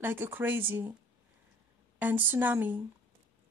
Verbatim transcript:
like a crazy, and tsunami